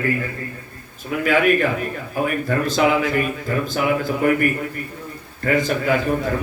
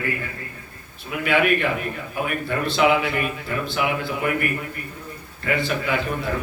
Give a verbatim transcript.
गई। समझ में आ रही है क्या? अब एक धर्मशाला में गई, धर्मशाला में तो कोई भी ठहर सकता है, क्यों?